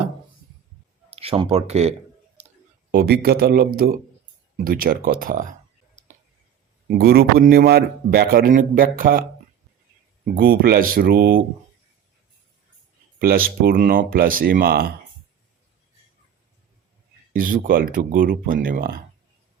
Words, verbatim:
সম্পর্কে অভিজ্ঞতালব্ধ দু চার কথা। গুরু পূর্ণিমার ব্যাকরণিক ব্যাখ্যা: গু প্লাস রু প্লাস পূর্ণ প্লাস ইমা is equal to Guru Purnima.